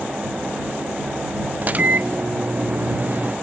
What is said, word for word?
(no speech)